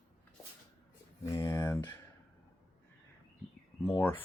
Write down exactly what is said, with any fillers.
and more